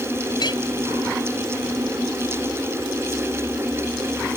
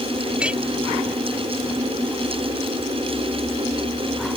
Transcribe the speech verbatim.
(no speech)